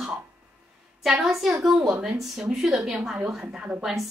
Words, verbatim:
好。甲状腺跟我们情绪的变化有很大的关系。